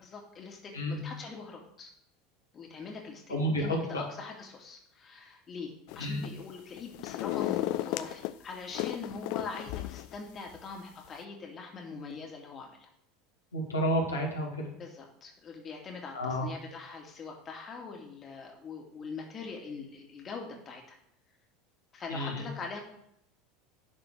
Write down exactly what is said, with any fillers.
بالضبط الsteak ما إمم. بيتحطش عليه بهارات، ويتعمل لك الsteak هُم قدامك كده بيحطوا أقصى حاجة sauce ليه؟ عشان إمم. بي وتلاقيه بصراحة خرافي، علشان هو عايزك تستمتع بطعم قطعية اللحمة المميزة اللي هو عاملها. والطراوة بتاعتها وكده. بالضبط، اللي بيعتمد على التصنيع آه. بتاعها السِوَى بتاعها وال و والmaterial ال الجودة بتاعتها، فلو إمم، حَط لك إمم. عليها